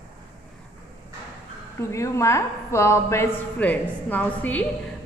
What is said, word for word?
to give my uh, best friends. Now see,